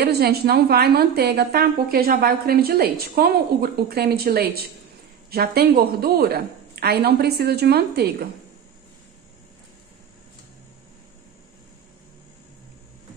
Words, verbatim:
Gente, não vai manteiga, tá? Porque já vai o creme de leite. Como o, o creme de leite já tem gordura, aí não precisa de manteiga.